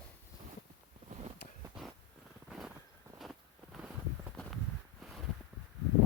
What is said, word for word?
(no speech)